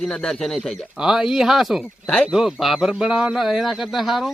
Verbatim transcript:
દર્શન થઈ જાય. હા ઈ હા શું થાય જો ભાભર બનાવવાના એના કરતા સારું